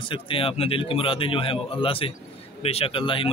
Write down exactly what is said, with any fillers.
सकते हैं, अपने दिल की मुरादें जो हैं वो अल्लाह से, बेशक अल्लाह ही